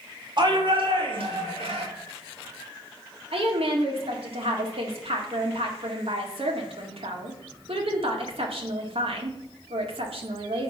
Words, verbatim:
Are you ready? A young man who expected to have his things packed or unpacked for him by a servant when he traveled would have been thought exceptionally fine, or exceptionally lazy.